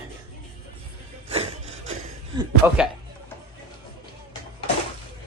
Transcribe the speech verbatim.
Okay.